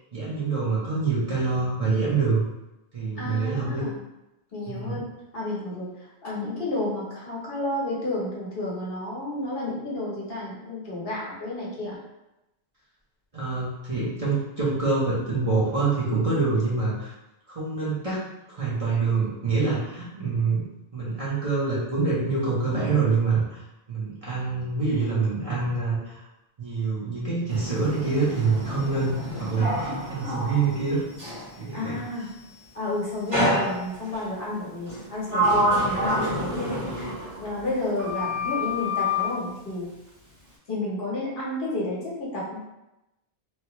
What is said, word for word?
giảm những đồ mà có nhiều calo và giảm đường thì mình nghĩ là hợp lý. À, mình hiểu Ừm. hơn. À, mình hiểu rồi. Ờ, những cái đồ mà có calo với đường thường thường là nó nó là những cái đồ gì ta? Ừm, kiểu gạo với này kia à? Ờ, thì trong trong cơm và tinh bột á, thì cũng có đường nhưng mà không nên cắt hoàn toàn đường, nghĩa là ừm, mình ăn cơm là vấn đề nhu cầu cơ bản rồi, nhưng mà mình ăn ví dụ như là mình ăn à, nhiều những cái trà sữa này kia á, thì mình không nên, hoặc là ăn sầu riêng này kia đó, kiểu như vậy. À, à, ừ, sầu riêng thì mình không bao giờ ăn bởi vì ăn sầu riêng thì nó bị ờ, bây giờ giả ví dụ như mình tập, đúng không? Thì thì mình có nên ăn cái gì đấy trước khi tập không?